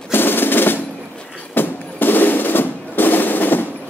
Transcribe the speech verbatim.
(no speech)